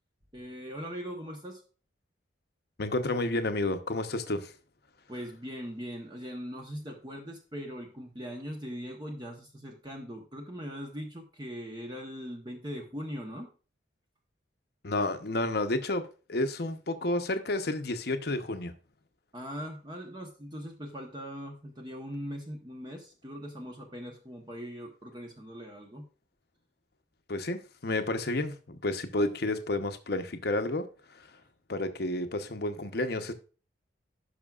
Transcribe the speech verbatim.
Eh, hola amigo, ¿cómo estás? Me encuentro muy bien, amigo. ¿Cómo estás tú? Pues bien, bien. Oye, no sé si te acuerdes, pero el cumpleaños de Diego ya se está acercando. Creo que me habías dicho que era el veinte de junio, ¿no? No, no, no. De hecho, es un poco cerca, es el dieciocho de junio. Ah, vale, no, entonces pues falta, faltaría un mes, un mes. Yo creo que estamos apenas como para ir organizándole algo. Pues sí, me parece bien. Pues si pod- quieres podemos planificar algo para que pase un buen cumpleaños.